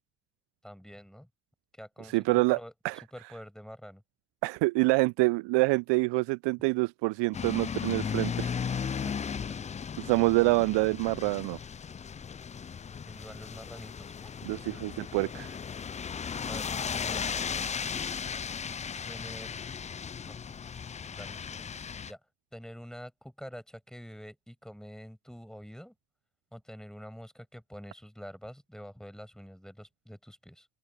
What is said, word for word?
También, ¿no? Queda con Sí, pero la, superpo- superpoder de marrano. y la gente, la gente dijo setenta y dos por ciento no tener frente. Estamos de la banda del marrano, Que vivan los marranitos. los hijos de puerca. A ver, ¿qué prefieres? Tener... No, dale. Ya. ¿Tener una cucaracha que vive y come en tu oído? ¿O tener una mosca que pone sus larvas debajo de las uñas de los de tus pies?